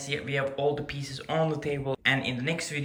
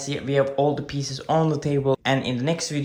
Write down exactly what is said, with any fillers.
we have all the pieces on the table, and in the next video